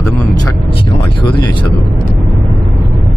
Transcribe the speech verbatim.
그러면 차 기가 막히거든요, 이 차도.